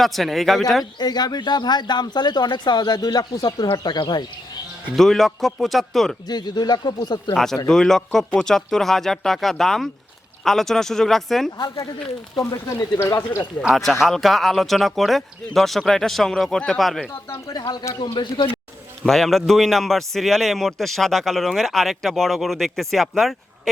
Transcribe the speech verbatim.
আছেন এই গাবিটা? এই গাবিটা ভাই দাম চালে তো অনেক চাওয়া যায়, দুই লাখ পঁচাত্তর হাজার টাকা ভাই। দুই লক্ষ পঁচাত্তর? জি জি দুই লক্ষ পঁচাত্তর। আচ্ছা দুই লক্ষ পঁচাত্তর হাজার টাকা দাম, আলোচনার সুযোগ রাখছেন? হালকা কিছু কম বেশি নিতে পারবে বাছুরের কাছে। আচ্ছা হালকা আলোচনা করে দর্শকরা এটা সংগ্রহ করতে পারবে। দাম করে হালকা কম বেশি করে। ভাই আমরা দুই নাম্বার সিরিয়ালে এই মুহূর্তে সাদা কালো রঙের আরেকটা বড় গরু দেখতেছি আপনার,